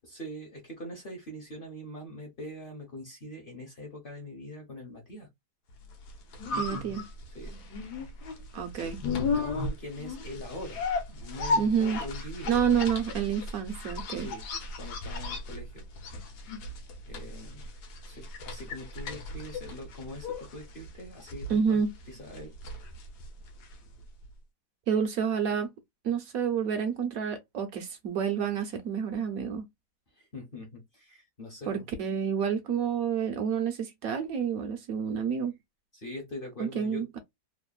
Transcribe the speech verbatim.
Sí, es que con esa definición a mí más me pega, me coincide en esa época de mi vida con el Matías. El Matías. Sí. Ok. No quién es él ahora. No, uh-huh. no, no, no, en la infancia. Okay. Sí, cuando estaba en el colegio. Eh, sí, así como tú describes, como eso que tú describiste, así uh-huh. quizás él. Qué dulce, ojalá, no sé, volver a encontrar o que vuelvan a ser mejores amigos. No sé. Porque igual como uno necesita a alguien, igual así un amigo. Sí, estoy de acuerdo. Yo,